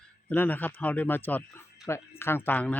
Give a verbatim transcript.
ดังนั้นนะครับเราได้มาจอดแวะข้างทางนะ